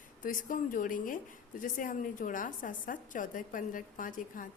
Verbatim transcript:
तो इसको हम जोड़ेंगे। तो जैसे हमने जोड़ा सात सात चौदह, पंद्रह, पाँच एक हाथ